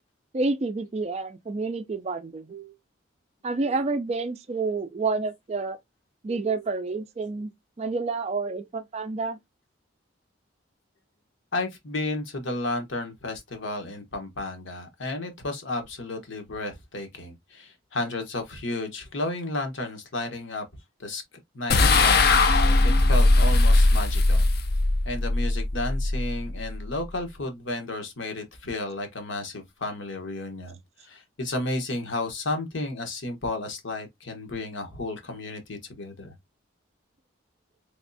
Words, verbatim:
creativity, and community bonding. Have you ever been to one of the bigger parades in Manila or in Pampanga? I've been to the Lantern Festival in Pampanga, and it was absolutely breathtaking. Hundreds of huge, glowing lanterns lighting up the sk- night sky. It felt almost magical. And the music dancing and local food vendors made it feel like a massive family reunion. It's amazing how something as simple as light can bring a whole community together.